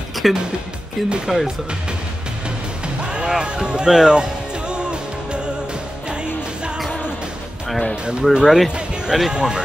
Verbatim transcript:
Get in the, get in the car, son. Wow. The bell. Alright, everybody ready? Ready? Warmer.